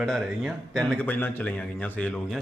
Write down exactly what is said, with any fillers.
ਕਢਾ ਰਹੀਆਂ ਤਿੰਨ ਕਿ ਪਹਿਲਾਂ ਚਲੀਆਂ ਗਈਆਂ ਸੇਲ ਹੋ ਗਈਆਂ